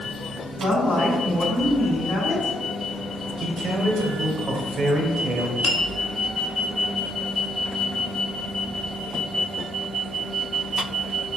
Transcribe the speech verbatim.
I like Morton Geek Habits. Geek Habits, a book of fairy tales.